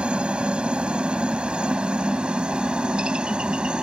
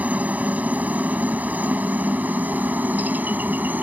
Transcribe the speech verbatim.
(no speech)